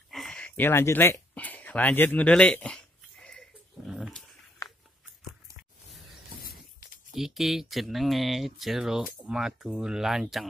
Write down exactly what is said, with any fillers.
Ya lanjut Lek, lanjut ngudah Lek. Iki jenenge jeruk madu lanceng.